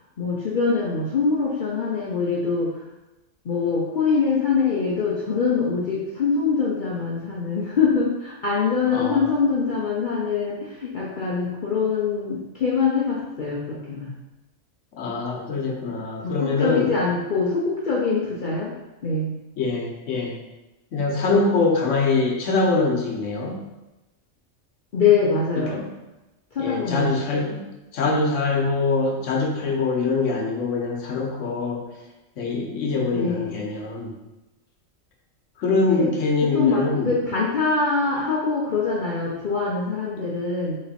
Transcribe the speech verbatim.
뭐 주변에 뭐 "선물 옵션 하네." 뭐 이래도 뭐 "코인에 사네." 이래도 저는 오직 삼성전자만 사는 안전한 어. 삼성전자만 사는 약간 고렇게만 해 봤어요, 그렇게만. 아 그러셨구나. 적극적이지 그러면은 않고 소극적인 투자요? 네. 예 예. 그냥 사 놓고 가만히 쳐다보는 식이네요. 네 맞아요. 그러니까 예 쳐다보는 자주 살 식이에요. 자주 살고 자주 팔고 이러는 게 아니고 그냥 사 놓고 그냥 이 잊어버리는 네. 개념. 그런 네. 보통 막 그 개념이면은 단타하고 그러잖아요, 좋아하는 사람들은.